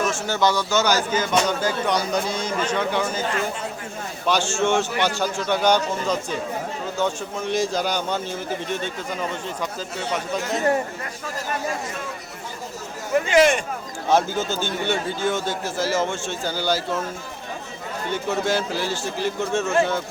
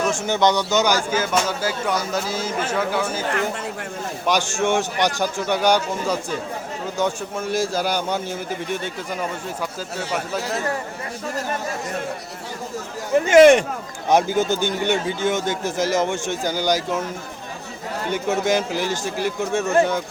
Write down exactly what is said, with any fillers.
রসুনের বাজার দর আজকে বাজারটা একটু আমদানি বেশি হওয়ার কারণে একটু পাঁচশো পাঁচ সাতশো টাকা কম যাচ্ছে। তো দর্শক মণ্ডলী যারা আমার নিয়মিত ভিডিও দেখতে চান অবশ্যই সাবস্ক্রাইব করে পাশে থাকবেন। আর বিগত দিনগুলোর ভিডিও দেখতে চাইলে অবশ্যই চ্যানেল আইকন ক্লিক করবেন, প্লে লিস্টে ক্লিক করবেন। রসুন